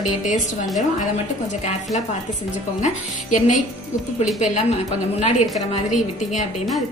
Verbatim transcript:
Taste வந்துடும். அதை மட்டும் கொஞ்சம் கேர்ஃபுல்லா பார்த்து செஞ்சுக்கோங்க. எண்ணெய் உப்பு புளிப்பு எல்லாம் கொஞ்சம் முன்னாடி இருக்கிற மாதிரி விட்டீங்க அப்படின்னா